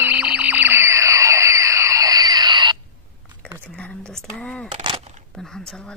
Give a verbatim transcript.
Gördüңләрме, дуслар? Bunu Хансалга